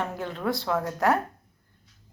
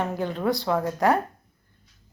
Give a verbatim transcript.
ನಮಗೆಲ್ರಿಗೂ ಸ್ವಾಗತ.